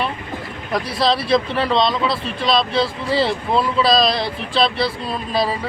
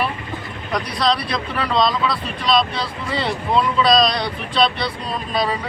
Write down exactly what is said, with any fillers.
ప్రతిసారి చెప్తున్నాను, వాళ్ళు కూడా స్విచ్లు ఆఫ్ చేసుకుని ఫోన్లు కూడా స్విచ్ ఆఫ్ చేసుకుని ఉంటున్నారండి.